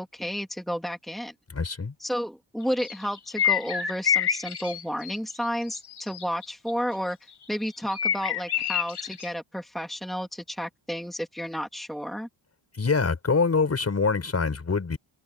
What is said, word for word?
okay to go back in. I see. So, would it help to go over some simple warning signs to watch for, or maybe talk about like how to get a professional to check things if you're not sure? Yeah, going over some warning signs would be